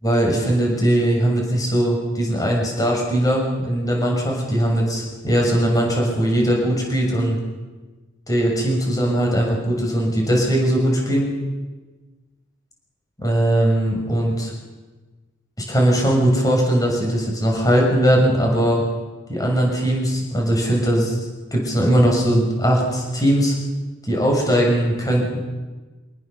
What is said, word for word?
Weil ich finde, die haben jetzt nicht so diesen einen Starspieler in der Mannschaft. Die haben jetzt eher so eine Mannschaft, wo jeder gut spielt und der Teamzusammenhalt einfach gut ist und die deswegen so gut spielen. Ähm, und ich kann mir schon gut vorstellen, dass sie das jetzt noch halten werden, aber die anderen Teams, also ich finde, da gibt es noch immer noch so acht Teams, die aufsteigen könnten.